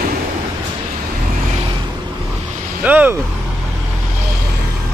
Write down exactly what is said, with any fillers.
Đâu